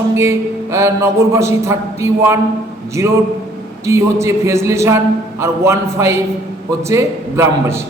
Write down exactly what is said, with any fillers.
সঙ্গে নগরবাসী thirty one zero টি হচ্ছে ফেজলেশন আর ওয়ান ফাইভ হচ্ছে গ্রামবাসী।